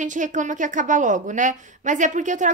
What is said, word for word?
A gente reclama que acaba logo, né? Mas é porque eu trago